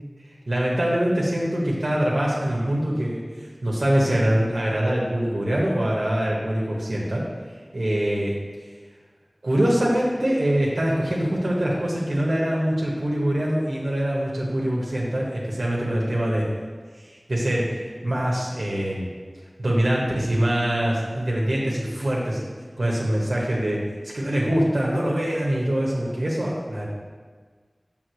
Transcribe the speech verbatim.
Lamentablemente siento que están atrapadas en un mundo que no sabe si agra- agradar al público coreano o agradar al público occidental. Eh, Curiosamente, eh, están escogiendo justamente las cosas que no le agradan mucho al público coreano y no le agradan mucho al público occidental, especialmente con el tema de, de ser más eh, dominantes y más independientes y fuertes con esos mensajes de es que no les gusta, no lo vean y todo eso, porque eso, nada.